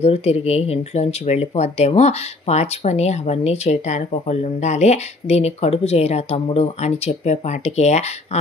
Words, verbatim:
ఎదురు తిరిగి ఇంట్లోంచి వెళ్ళిపోద్దేమో, పాచి పని అవన్నీ చేయటానికి ఒకళ్ళు ఉండాలి, దీనికి కడుపు చేయరా తమ్ముడు అని చెప్పేపాటికే